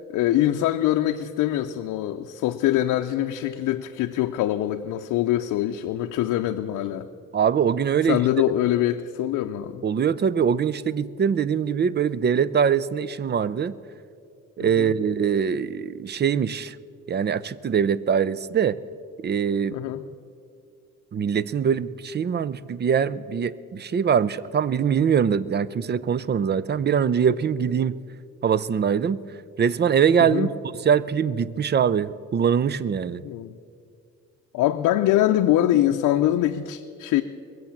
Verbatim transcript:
Ee, insan görmek istemiyorsun, o sosyal enerjini bir şekilde tüketiyor kalabalık. Nasıl oluyorsa o iş, onu çözemedim hala. Abi o gün öyle Sende de işte. öyle bir etkisi oluyor mu abi? Oluyor tabii. O gün işte gittim, dediğim gibi böyle bir devlet dairesinde işim vardı. Hı hı. Ee, şeymiş yani, açıktı devlet dairesi de. Hı Ee, hı. Milletin böyle bir şeyi varmış, bir, bir yer bir, bir şey varmış. Tam bil- bilmiyorum da, yani kimseyle konuşmadım zaten. Bir an önce yapayım gideyim havasındaydım. Resmen eve Hı geldim, hı. sosyal pilim bitmiş abi. Kullanılmışım yani. Abi ben genelde bu arada insanların da hiç şey